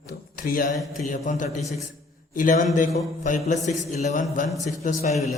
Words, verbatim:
तो थ्री आए, three upon thirty six. Eleven देखो, five plus six eleven, one, six plus five eleven.